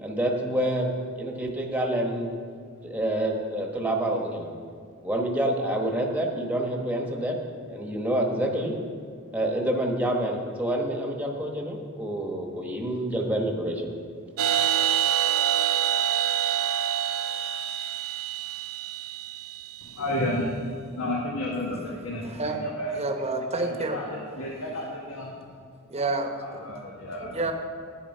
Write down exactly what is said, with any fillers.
And that's where you know Kitegal and Tulaba. One Vijal, I will read that, you don't have to answer that, and you know exactly the man Jaman. So I'm in Amjal Kojano or in Jalban Liberation. I am thank you. Yeah. Yeah.